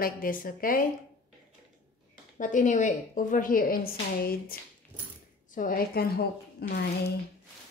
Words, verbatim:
like this, okay? But anyway, over here inside, so I can hook my